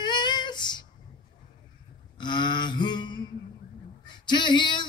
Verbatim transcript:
I hope to hear